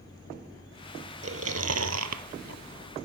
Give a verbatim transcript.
(no speech)